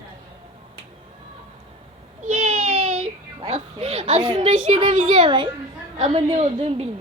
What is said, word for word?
Yay! Aslında şurada bir şey var. Ama ne olduğunu bilmiyorum.